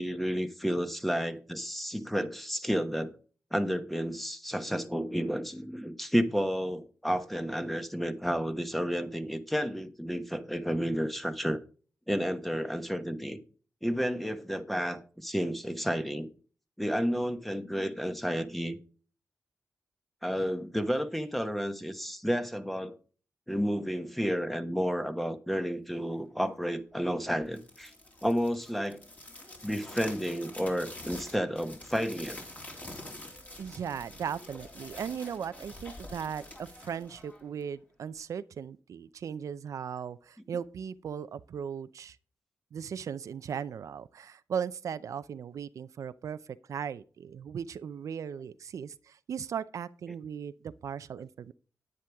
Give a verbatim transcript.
It really feels like the secret skill that underpins successful pivots. People often underestimate how disorienting it can be to leave a a familiar structure and enter uncertainty. Even if the path seems exciting, the unknown can create anxiety. Uh, developing tolerance is less about removing fear and more about learning to operate alongside it, almost like befriending or instead of fighting it. Yeah, definitely. And you know what? I think that a friendship with uncertainty changes how, you know, people approach decisions in general. Well, instead of, you know, waiting for a perfect clarity, which rarely exists, you start acting with the partial information